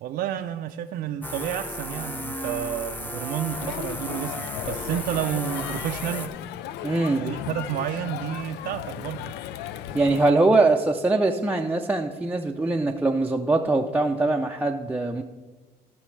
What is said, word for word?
والله يعني انا شايف ان الطبيعي احسن، يعني انت الهرمون اثر على جسمك، بس انت لو بروفيشنال امم وليك هدف معين دي بتاعتك برضه. يعني هل هو أصل أصل انا بسمع ان مثلا في ناس بتقول انك لو مظبطها وبتاع ومتابع مع حد